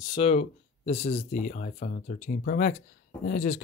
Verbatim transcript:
So this is the iPhone thirteen Pro Max, and I just